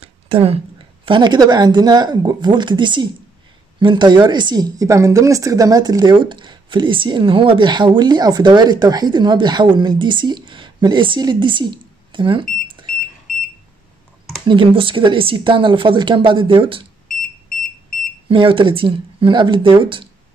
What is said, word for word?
تمام. فاحنا كده بقى عندنا فولت دي سي من تيار اي سي. يبقى من ضمن استخدامات الديود في الاي سي ان هو بيحول لي، او في دوائر التوحيد ان هو بيحول من الدي سي من الاي سي للدي سي. تمام. نيجي نبص كده الاي سي بتاعنا اللي فاضل كام بعد الديود؟ مية وتلاتين من قبل الديود